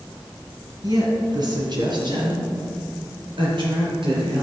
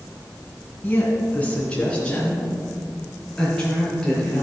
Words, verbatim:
Yet the suggestion attracted him.